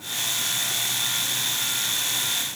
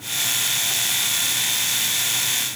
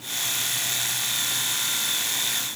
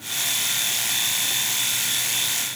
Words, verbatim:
(no speech)